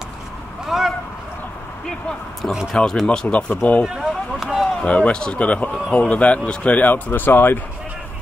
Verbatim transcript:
Russell Cowell's been muscled off the ball. Uh, West has got a hold of that and just cleared it out to the side.